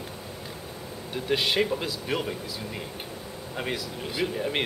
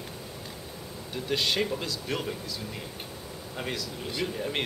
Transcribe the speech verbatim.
the, the shape of this building is unique. I mean, it's really, I mean,